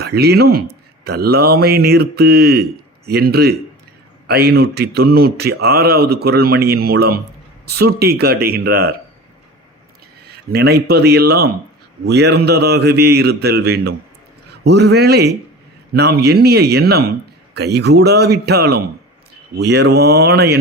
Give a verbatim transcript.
தள்ளினும் தள்ளாமை நீர்த்து என்று ஐநூற்றி தொன்னூற்றி ஆறாவது குறள்மணியின் மூலம் சுட்டி காட்டுகின்றார். நினைப்பது எல்லாம் உயர்ந்ததாகவே இருத்தல் வேண்டும். ஒருவேளை நாம் எண்ணிய எண்ணம் கைகூடாவிட்டாலும் உயர்வான